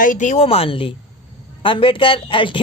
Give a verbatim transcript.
आई थी वो मान ली। अम्बेडकर